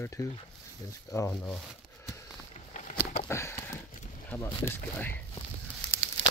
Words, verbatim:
There too. Oh no. How about this guy?